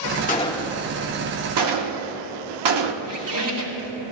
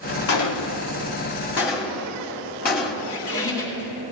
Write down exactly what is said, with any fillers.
(no speech)